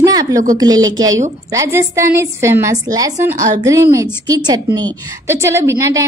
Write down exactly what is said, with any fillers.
मैं आप लोगों के लिए लेके आई हूँ राजस्थानी फेमस लहसुन और ग्रीन मिर्च की चटनी। तो चलो बिना टाइम